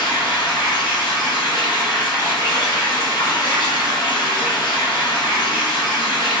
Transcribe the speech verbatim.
(no speech)